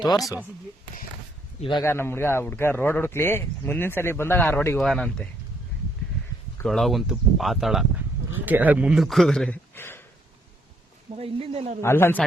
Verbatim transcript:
ತೋರ್ಸು. ಇವಾಗ ನಮ್ಮ ಹುಡುಗ ಹುಡುಗ ರೋಡ್ ಹುಡುಕ್ಲಿ, ಮುಂದಿನ ಸಲ ಬಂದಾಗ ಆ ರೋಡಿಗೆ ಹೋಗೋಣಂತೆ. ಕೆಳಗಂತೂ ಪಾತಾಳ, ಕೆಳಗೆ ಮುಂದಕ್ಕೆ ಹೋದ್ರೆ ಅಲ್ಲ